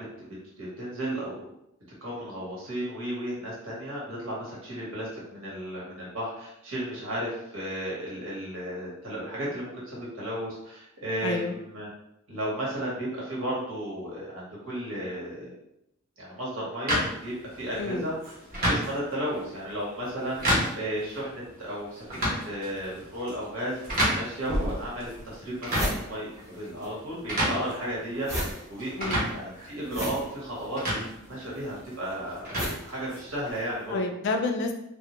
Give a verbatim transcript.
بت بت بتنزل أو بتتكوّن من غواصين و، و، ناس تانية بتطلع مثلًا تشيل البلاستيك من ال من البحر، تشيل مش عارف ال ال التل الحاجات اللي ممكن تسبب تلوث. أيوه. آمم، لو مثلًا بيبقى في برضه عند كل يعني مصدر مَيّة بيبقى في إمم. أجهزة بتقيس مدى التلوث، يعني لو مثلًا آآ، شحنة أو سفينة بترول أو غاز ماشية وعملت تسريب مثلًا في المَيّة، فبال على طول بيقرا الحاجة ديّة وبيبقى في إجراءات وفي خطوات ماشية بيها، بتبقى حاجة مش سهلة يعني برضه. طيب ده بالنس